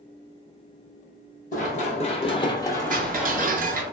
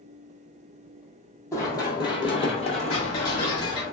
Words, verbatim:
(no speech)